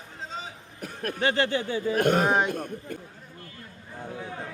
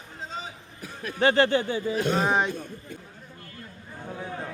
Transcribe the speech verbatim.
দে দে দে দে